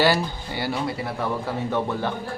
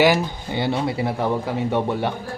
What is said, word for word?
Ayan, ayan o, may tinatawag kaming double lock.